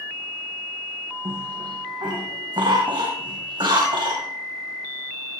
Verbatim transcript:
(no speech)